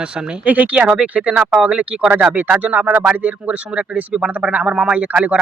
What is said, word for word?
সামনে এই কি আর হবে, খেতে না পাওয়া গেলে কি করা যাবে। তার জন্য আপনারা বাড়িতে এরকম করে সুন্দর একটা রেসিপি বানাতে পারেন। আমার মামা এই যে কালি করা